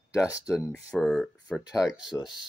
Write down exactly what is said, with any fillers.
destined for for Texas.